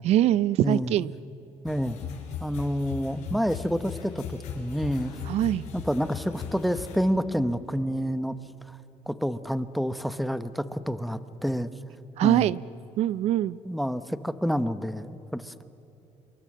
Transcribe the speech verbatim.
へえ、うん。最近。ええ。あのー前仕事してた時に、はい。やっぱなんか仕事でスペイン語圏の国のことを担当させられたことがあって、ええ、はい。うんうん。まあせっかくなので、やっぱりス